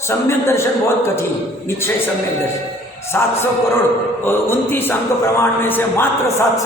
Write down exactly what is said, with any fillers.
सम्यक दर्शन बहुत कठिन है, निश्चय सम्यक दर्शन। सात सौ करोड़ उनतीस अंक प्रमाण में से मात्र सात